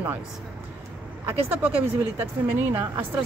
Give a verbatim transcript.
Nois. Aquesta poca visibilitat femenina es